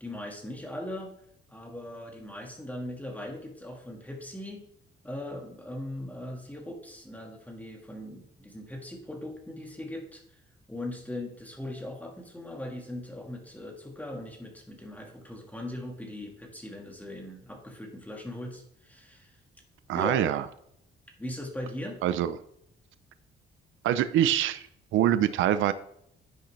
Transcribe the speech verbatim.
Die meisten, nicht alle, aber die meisten. Dann mittlerweile gibt es auch von Pepsi äh, ähm, äh, Sirups, also von, die, von diesen Pepsi-Produkten, die es hier gibt. Und de, das hole ich auch ab und zu mal, weil die sind auch mit äh, Zucker und nicht mit, mit dem High-Fructose-Kornsirup, wie die Pepsi, wenn du sie in abgefüllten Flaschen holst. Ah Ja, ja, wie ist das bei dir? also, also ich hole mir teilweise